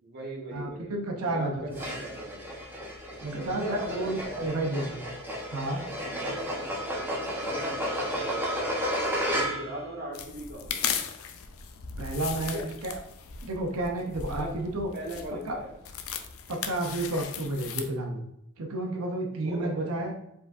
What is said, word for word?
वही वही हाँ वही। क्योंकि उसका चार चार बचा था। बचा था, राइट राइट। मेरे को चार याद है वो रिवाइज देखो। हाँ गुजरात और आरसीबी का पहला मैच क्या देखो, क्या है ना कि देखो आरसीबी तो पहले पक्का पक्का आरसीबी टॉप टू में रहेगी फिलहाल, क्योंकि उनके पास अभी तीन मैच बचा है।